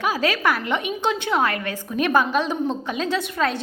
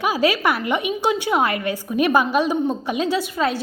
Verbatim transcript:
అదే ప్యాన్లో ఇంకొంచెం ఆయిల్ వేసుకుని బంగాళదుంప ముక్కల్ని జస్ట్ ఫ్రై